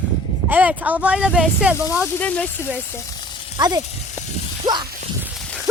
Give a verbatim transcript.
Evet, Alba ile B S, Ronaldo ile Messi B S. Hadi.